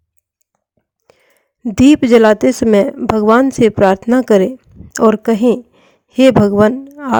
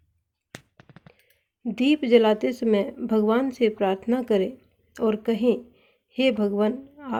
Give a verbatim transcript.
दीप जलाते समय भगवान से प्रार्थना करें और कहें, हे भगवान,